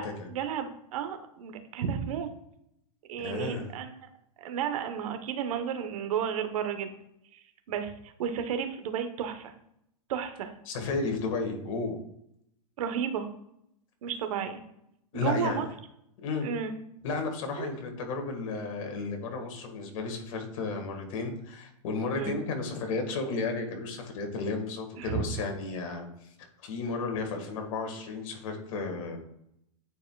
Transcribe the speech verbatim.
جالها اه كانت هتموت يعني. اه. لا لا، ما اكيد المنظر من جوه غير بره جدا. بس والسفاري في دبي تحفة، تحفة، سفاري في دبي، اوه. رهيبة، مش طبيعية. لا جوه يعني. مصر. مم. امم. لا انا بصراحه يمكن التجارب ال- اللي بره مصر بالنسبه لي سافرت مرتين، والمرتين امم. كانوا سفريات شغل يعني، كانوش سفريات اللي هي انبساط وكده، بس يعني آه، في مره اللي هي في ألفين وأربعة وعشرين سافرت